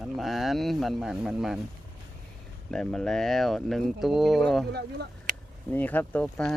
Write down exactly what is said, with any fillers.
มันมันมันมันมันมันได้มาแล้วหนึ่งตัวนี่ครับตัวปลา